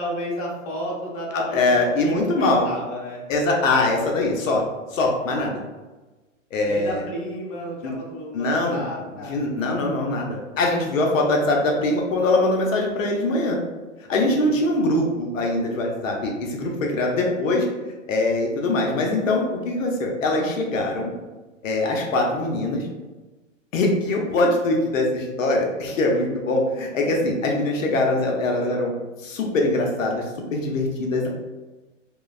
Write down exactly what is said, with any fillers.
Talvez a foto da Ah, é, e muito mal. importava, né. Exa ah, essa daí, só, só, mais nada. Nem da Eh, prima, não tinha n foto do do não, WhatsApp, de nada. não, não, não, nada. A gente viu a foto do WhatsApp da prima quando ela mandou mensagem pra ele de manhã. A gente não tinha um grupo ainda de WhatsApp, esse grupo foi criado depois, eh, e tudo mais. Mas então, o que que aconteceu? Elas chegaram, eh, as quatro meninas, e o plot twist dessa história, que é muito bom, é que assim, as meninas chegaram, elas elas eram super engraçadas, super divertidas.